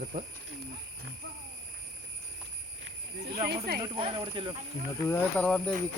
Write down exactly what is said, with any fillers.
ഇങ്ങോട്ട് തറവാടിന്റെ